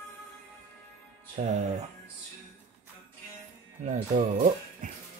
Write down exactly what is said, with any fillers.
자, 하나 더.